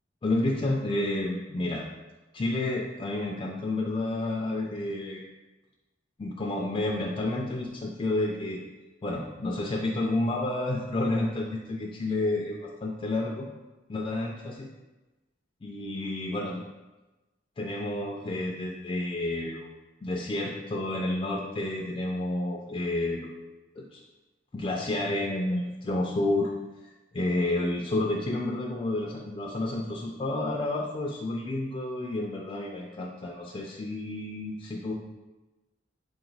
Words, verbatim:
Hola Cristian, Eh, mira, Chile a mí me encanta en verdad, eh, como medioambientalmente en el sentido de que, bueno, no sé si has visto algún mapa, probablemente has visto que Chile es bastante largo, no tan ancho así, y bueno, tenemos eh, desde desierto en el norte, tenemos eh, glaciares en el extremo sur. Eh, el sur de Chile, en verdad, como de la, de la zona centro-sur para abajo, es súper lindo y en verdad a mí me encanta. No sé si, si tú...